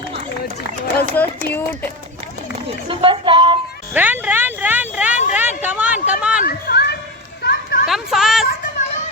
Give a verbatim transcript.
Oh, so cute. Superstar. Run, run, run, run, run. Come on, come on. Come fast.